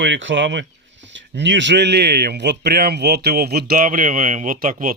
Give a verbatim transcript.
рекламы. Не жалеем. Вот прям вот его выдавливаем. Вот так вот.